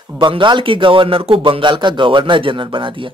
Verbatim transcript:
बंगाल के गवर्नर को बंगाल का गवर्नर जनरल बना दिया।